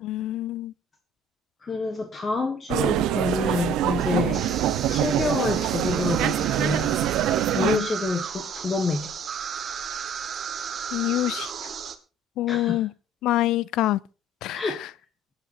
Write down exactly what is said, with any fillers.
음. 그래서 다음 주에 저는 이제 신경을 제대로 이유식을 두 번 먹여. 이유식. 오 마이 갓.